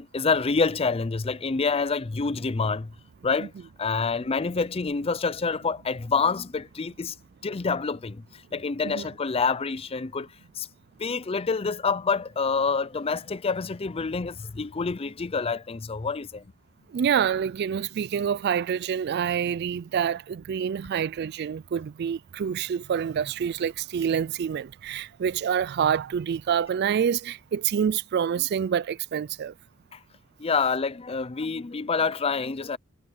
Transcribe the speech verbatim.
is a real challenges. Like India has a huge demand, right? And manufacturing infrastructure for advanced batteries is still developing. Like international collaboration could speak little this up, but uh, domestic capacity building is equally critical, I think so. What do you say? Yeah, like you know, speaking of hydrogen, I read that green hydrogen could be crucial for industries like steel and cement, which are hard to decarbonize. It seems promising but expensive. Yeah, like uh, we people are trying just